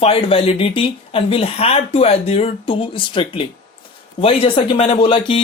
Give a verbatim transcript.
validity and will have to adhere to strictly. वही जैसा कि मैंने बोला कि